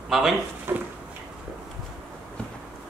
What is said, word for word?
មកវិញ